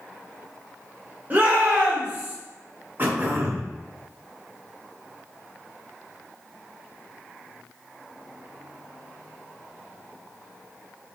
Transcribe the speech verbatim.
Lance!